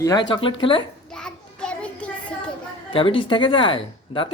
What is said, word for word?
কি হয় চকলেট খেলে? ক্যাভিটিস থেকে যায় দাঁতে।